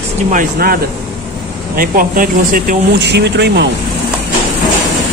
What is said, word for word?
Antes de mais nada, é importante você ter um multímetro em mão.